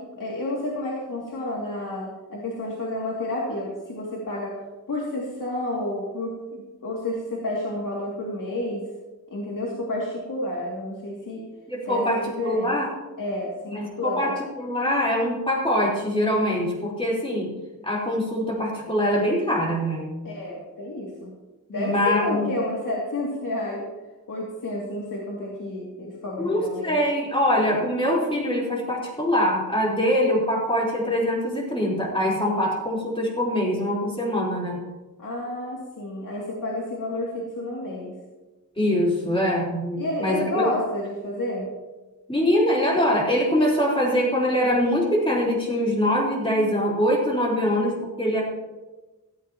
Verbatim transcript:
É, eu não sei como é que funciona a questão de fazer uma terapia, se você paga por sessão ou, por, ou se você fecha um valor por mês, entendeu? Se for particular, não sei se... Se for particular? É, sim. Mas se for particular, é um pacote, geralmente, porque, assim, a consulta particular é bem cara, né? É, é isso. Deve Mas... ser o quê? Uns setecentos reais, oitocentos, não sei quanto é que eles cobram. Não sei. Olha, o meu filho, ele faz particular. A dele, o pacote é trezentos e trinta. Aí são quatro consultas por mês, uma por semana, né? Ah, sim. Aí você paga esse valor fixo no mês. Isso, é. E ele, Mas ele gosta de fazer? Menina, ele adora. Ele começou a fazer quando ele era muito pequeno, ele tinha uns nove, dez anos, oito, nove anos, porque ele é